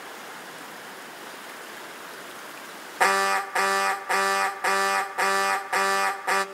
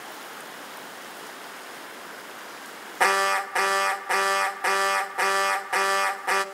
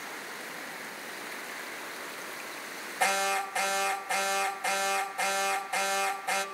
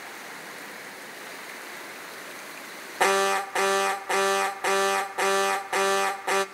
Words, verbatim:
(no speech)